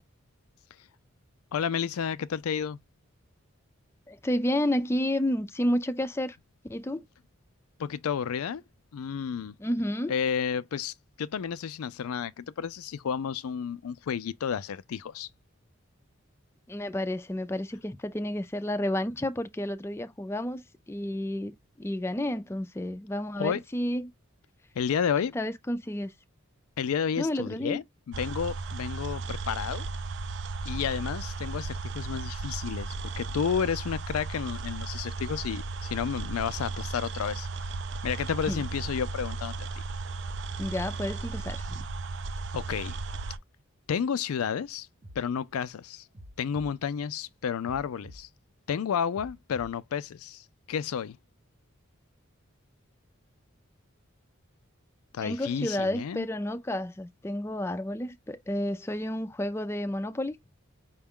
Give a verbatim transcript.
Hola Melissa, ¿qué tal te ha ido? Estoy bien, aquí mm, sin mucho que hacer. ¿Y tú? ¿Poquito aburrida? Mm, Ujú. eh, pues yo también estoy sin hacer nada. ¿Qué te parece si jugamos un, un jueguito de acertijos? Me parece, me parece que esta tiene que ser la revancha porque el otro día jugamos y, y gané, entonces vamos a ver Hoy, si el día de hoy, esta vez consigues. el día de hoy No, el otro día. estudié, vengo, vengo preparado y además tengo acertijos más difíciles porque tú eres una crack en, en los acertijos y si no me, me vas a aplastar otra vez. Mira, ¿qué te parece si empiezo yo preguntándote a ti? Ya puedes empezar. Ok. Tengo ciudades, pero no casas. Tengo montañas, pero no árboles. Tengo agua, pero no peces. ¿Qué soy? Está Tengo difícil, ciudades, ¿eh? pero no casas. Tengo árboles. pe- eh, soy un juego de Monopoly.